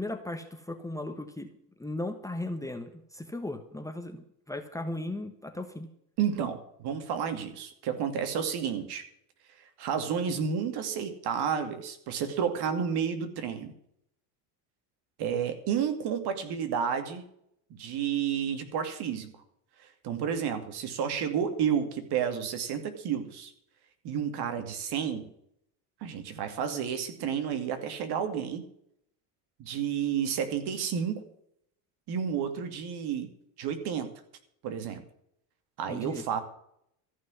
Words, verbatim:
primeira parte tu for com um maluco que não tá rendendo, se ferrou, não vai fazer, vai ficar ruim até o fim. Então, vamos falar disso. O que acontece é o seguinte, razões muito aceitáveis para você trocar no meio do treino. É incompatibilidade de, de porte físico. Então, por exemplo, se só chegou eu que peso sessenta quilos e um cara de cem, a gente vai fazer esse treino aí até chegar alguém de setenta e cinco e um outro de, de oitenta, por exemplo. Aí eu faço...